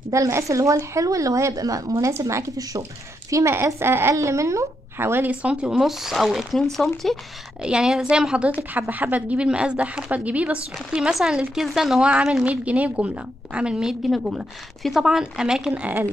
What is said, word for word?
ده المقاس اللي هو الحلو اللي هو هيبقى مناسب معاكي في الشغل. في مقاس اقل منه حوالي سنتي ونص او اتنين سنتي، يعني زي ما حضرتك حابه حابه تجيبي المقاس ده حابه تجيبيه، بس تحطيه مثلا للكيس ده ان هو عامل مية جنيه جمله، عامل مية جنيه جمله. في طبعا اماكن اقل،